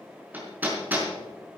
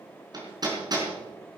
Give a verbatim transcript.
(no speech)